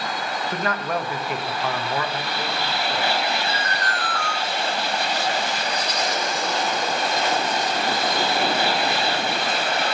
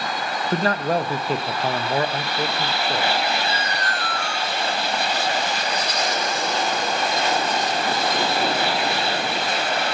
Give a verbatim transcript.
Could not well be picked upon a more unfortunate shore.